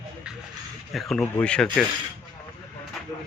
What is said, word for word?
এখনো বৈশাখের